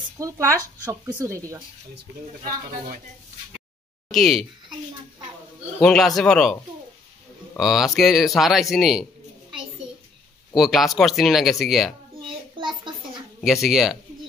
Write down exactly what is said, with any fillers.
school class সবকিছু ready হয় কি কোন ক্লাসে পড়ো আজকে স্যার আইছিনি আইছি কো ক্লাস করছিনি না গেছে গিয়া ক্লাস করছে না গেছে গিয়া